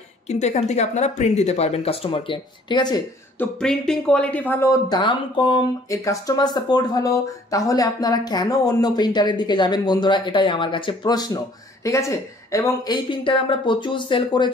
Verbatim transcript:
কিন্তু এখান থেকে আপনারা প্রিন্ট দিতে পারবেন কাস্টমারকে, ঠিক আছে। তো প্রিন্টিং কোয়ালিটি ভালো, দাম কম, এর কাস্টমার সাপোর্ট ভালো, তাহলে আপনারা কেন অন্য প্রিন্টারের দিকে যাবেন বন্ধুরা, এটাই আমার কাছে প্রশ্ন, ঠিক আছে। এবং এই প্রিন্টার আমরা প্রচুর সেল করে